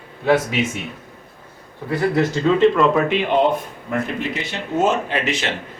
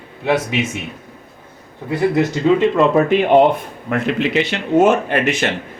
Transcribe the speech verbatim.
plus B C. So this is distributive property of multiplication over addition.